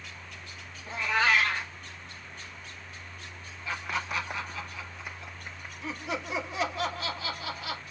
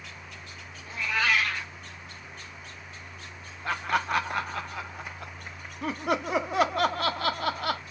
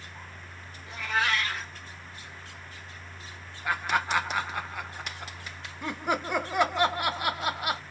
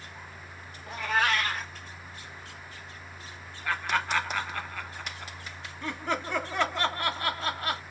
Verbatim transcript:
(no speech)